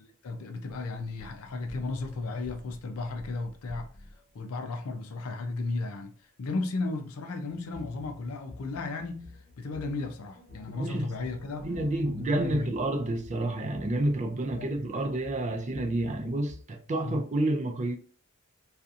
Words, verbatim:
فبتبقى يعني حاجه كده، مناظر طبيعيه في وسط البحر كده وبتاع. والبحر الاحمر بصراحه حاجه جميله يعني. جنوب سيناء بصراحه، جنوب سيناء معظمها كلها او كلها يعني بتبقى جميله بصراحه، يعني مناظر هي طبيعيه كده سينا دي بتبقى جنة جميله. الأرض الصراحة، يعني جنة ربنا كده في الأرض، هي سينا دي يعني بص تحفة مم. بكل المقاييس.